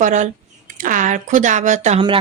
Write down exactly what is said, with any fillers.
पड़ल। आ खुदा अब तऽ हमरा